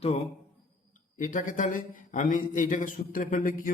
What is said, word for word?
তো এটাকে তাহলে আমি এইটাকে সূত্রে ফেললে কি